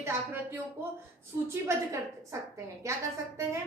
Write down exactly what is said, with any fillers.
आकृतियों को सूचीबद्ध कर सकते हैं। क्या कर सकते हैं?